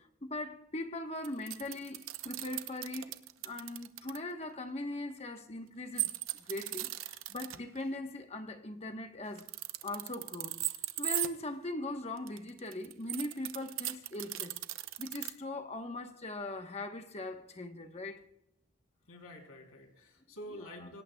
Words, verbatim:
but people were mentally prepared for it. And today the convenience has increased greatly, but dependency on the internet has also grown. When something goes wrong digitally, many people feel helpless, which is show how much uh, habits have changed, right? Yeah, right, right, right. So, like the